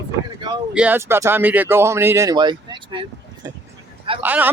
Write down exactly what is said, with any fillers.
Go. Yeah, it's about time for me to go home and eat anyway. Thanks, man. I don't,